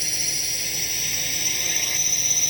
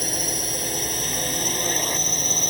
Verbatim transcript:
(no speech)